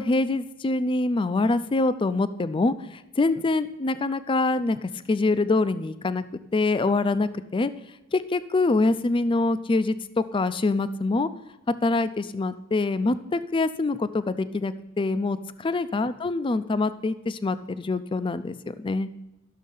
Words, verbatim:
平日中に、ま、終わらせようと思っても、全然なかなか、なんかスケジュール通りにいかなくて、終わらなくて、結局お休みの休日とか週末も働いてしまって、全く休むことができなくて、もう疲れがどんどん溜まっていってしまっている状況なんですよね。